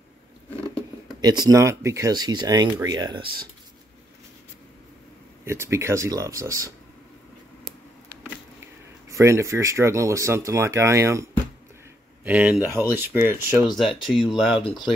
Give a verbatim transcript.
It's not because he's angry at us. It's because he loves us. Friend, if you're struggling with something like I am, and the Holy Spirit shows that to you loud and clear,